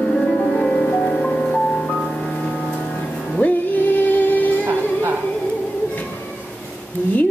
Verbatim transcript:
When you